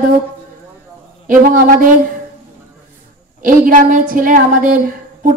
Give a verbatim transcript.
এবং আমাদের এই গ্রামের ছেলে আমাদের